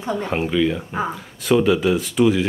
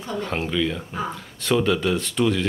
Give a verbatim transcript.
hungry, yeah. Ah. So the, the stew is